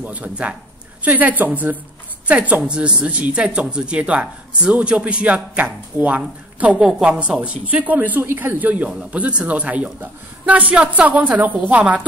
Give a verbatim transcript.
么存在。所以在种子在种子时期，在种子阶段，植物就必须要感光，透过光受器。所以光敏素一开始就有了，不是成熟才有的。那需要照光才能活化吗？